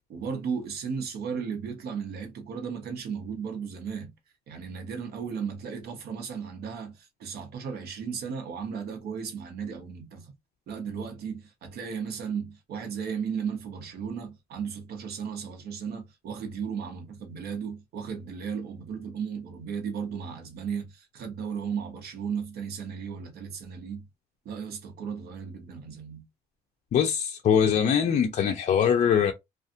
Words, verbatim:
وبرضو السن الصغير اللي بيطلع من لعيبه الكوره ده ما كانش موجود برضو زمان. يعني نادرا قوي لما تلاقي طفره مثلا عندها تسعتاشر عشرين سنه وعامله اداء كويس مع النادي او المنتخب. لا دلوقتي هتلاقي مثلا واحد زي يمين لمان في برشلونه عنده ستاشر سنه ولا سبعتاشر سنه، واخد يورو مع منتخب بلاده، واخد اللي هي بطوله الامم الاوروبيه دي برضو مع اسبانيا، خد دوري هو مع برشلونه في تاني سنه ليه ولا تالت سنه ليه. لا يا اسطى الكوره اتغيرت جدا عن زمان. بص، هو زمان كان الحوار